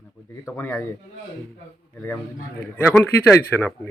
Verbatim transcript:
দেখি তখনই আইয়ে এখন কি চাইছেন আপনি?